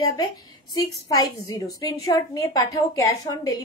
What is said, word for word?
যাবে six five zero. Screenshot নিয়ে পাঠাও, cash on delivery